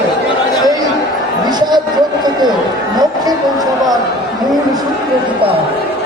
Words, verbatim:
সেই বিষাদ জোট থেকে মোক্ষে পৌঁছবার মূল সূত্র গীতা।